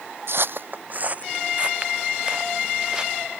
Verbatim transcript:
(no speech)